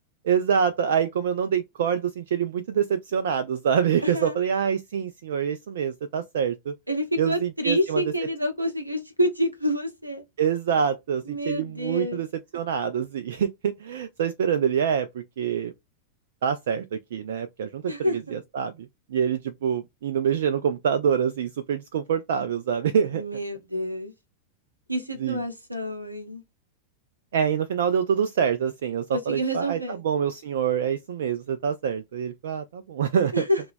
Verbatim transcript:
Exato, aí como eu não dei corda, eu senti ele muito decepcionado, sabe. Que eu só Aham. falei: "Ai, sim senhor, é isso mesmo, você tá certo". Ele Eu ficou senti, assim, uma triste que ele decep não conseguiu discutir com você. Exato, eu senti ele Meu muito Deus. decepcionado, assim. Só esperando, ele: "É, porque tá certo aqui, né, porque a junta de freguesia sabe". E ele, tipo, indo mexer no computador, assim, super desconfortável, sabe. Meu Deus, que Sim. situação, hein. É, e no final deu tudo certo, assim, eu só falei Conseguiu tipo: "Ai, tá resolver. bom meu senhor, é isso mesmo, você tá certo". Aí ele ficou: "Ah, tá bom".